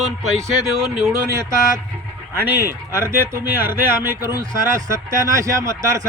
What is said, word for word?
पैसे देऊन निवडून येतात आणि अर्धे तुम्ही अर्धे आम्ही करून सारा सत्यानाश या मतदार